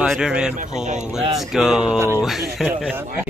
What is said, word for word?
Spider-Man pole, let's go.